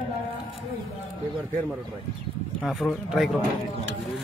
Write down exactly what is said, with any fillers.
एक बार फिर मारो ट्राई। हाँ ट्राई करो।